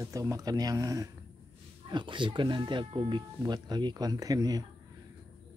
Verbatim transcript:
atau makan yang aku suka, nanti aku buat lagi kontennya.